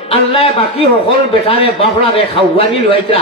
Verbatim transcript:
আল্লাহ বাকি সকল বেটারে বাপড়ারে খাওয়ানি লইতা